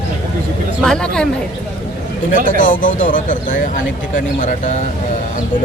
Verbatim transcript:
मला काय माहिती. तुम्ही आता गावगाव दौरा करताय, अनेक ठिकाणी मराठा आंदोलन